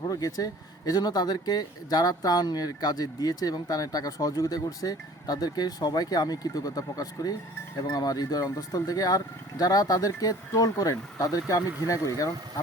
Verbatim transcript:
পুরো গেছে। এজন্য তাদেরকে যারা ত্রাণের কাজে দিয়েছে এবং ত্রাণের টাকা সহযোগিতা করছে তাদেরকে সবাইকে আমি কৃতজ্ঞতা প্রকাশ করি এবং আমার হৃদয়ের অন্তঃস্থল থেকে। আর যারা তাদেরকে ট্রোল করেন তাদেরকে আমি ঘৃণা করি, কারণ